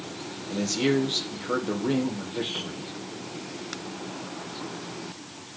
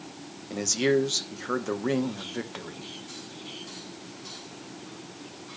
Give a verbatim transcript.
In his ears he heard the ring of victory.